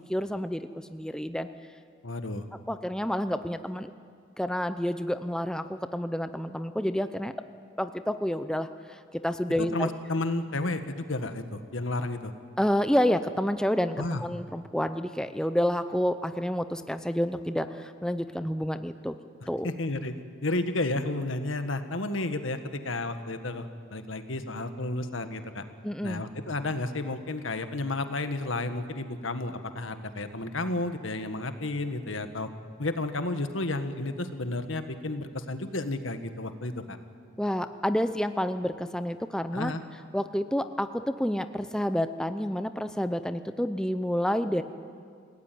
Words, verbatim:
insecure sama diriku sendiri dan Waduh. aku akhirnya malah nggak punya teman karena dia juga melarang aku ketemu dengan teman-temanku. Jadi akhirnya waktu itu aku ya udahlah kita Itu sudahi saja. termasuk temen cewek juga Kak itu, yang ngelarang itu? Eee, iya iya, ke teman cewek dan ke Wah. teman perempuan. Jadi kayak ya udahlah aku akhirnya memutuskan saja untuk tidak melanjutkan hubungan itu, gitu. Ngeri ngeri juga ya hubungannya. Nah, namun nih gitu ya, ketika waktu itu balik lagi soal kelulusan gitu, Kak. Nah, Mhm. waktu itu ada nggak sih mungkin kayak penyemangat lain nih selain mungkin ibu kamu? Apakah ada kayak temen kamu gitu ya yang nyemangatin gitu ya? Atau mungkin temen kamu justru yang ini tuh sebenarnya bikin berkesan juga nih, Kak, gitu waktu itu, Kak? Wah, ada sih yang paling berkesan itu karena Heeh. waktu itu aku tuh punya persahabatan yang mana persahabatan itu tuh dimulai da